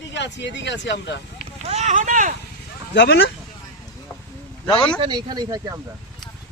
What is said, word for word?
এদিকে আছি এদিকে আছি আমরা যাবে না যাবে না এখানে এখানেই থাকি আমরা